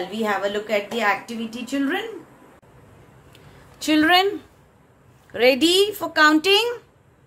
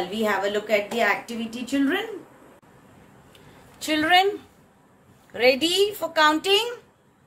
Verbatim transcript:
We have a look at the activity, children. Children, ready for counting?